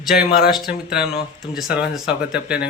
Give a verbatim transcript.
जय महाराष्ट्र मित्रांनो, तुमचे सर्वांचे स्वागत आहे आपल्या